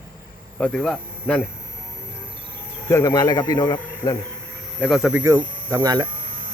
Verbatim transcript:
ก็ถือว่านั่นเครื่องทำงานแล้วครับพี่น้องครับนั่นแล้วก็สปีกเกอร์ทำงานแล้ว